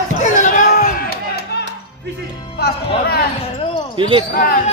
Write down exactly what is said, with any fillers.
Pilit.